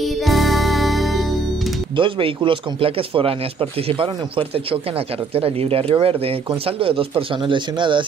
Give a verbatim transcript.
Dos vehículos con placas foráneas participaron en fuerte choque en la carretera libre a Río Verde, con saldo de dos personas lesionadas